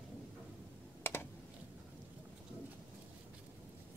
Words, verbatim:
(no speech)